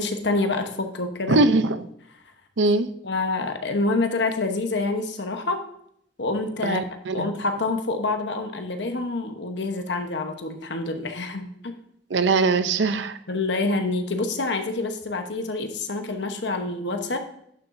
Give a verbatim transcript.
التانية بقى تفك وكده. امم المهم طلعت لذيذة يعني الصراحة. وقمت حلو. وقمت حطاهم فوق بعض بقى ومقلباهم وجهزت عندي على طول الحمد لله. لا انا مش الله يهنيكي. بصي انا عايزاكي بس تبعتيلي طريقة السمك المشوي على الواتساب